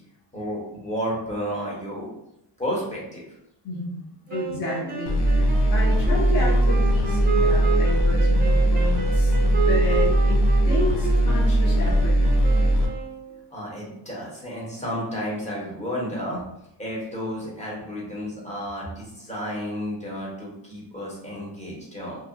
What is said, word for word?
or warp uh, your perspective. Exactly. I try to actively seek out diverse viewpoints, but it takes conscious effort. Uh, it does, and sometimes I wonder if those algorithms are designed uh, to keep us engaged. Uh,